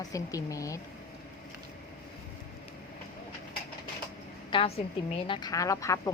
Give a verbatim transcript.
เซนติเมตรเก้าเซนติเมตรนะคะแล้วพับลง